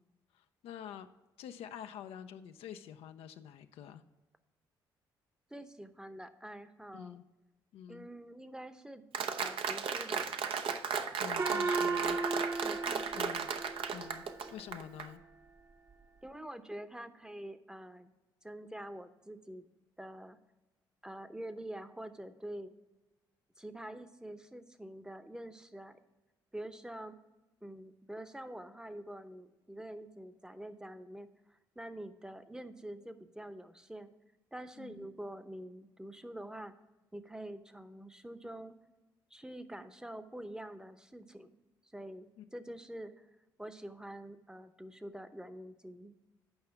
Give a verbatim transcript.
那这些爱好当中，你最喜欢的是哪一个？最喜欢的爱好，嗯嗯嗯，应该是呃读书吧。嗯，看书。对，看书。嗯嗯，为什么呢？因为我觉得它可以呃增加我自己的呃阅历啊，或者对其他一些事情的认识啊。比如说，嗯，比如像我的话，如果你一个人一直宅在家里面，那你的认知就比较有限。但是如果你读书的话，你可以从书中去感受不一样的事情，所以这就是我喜欢呃读书的原因之一。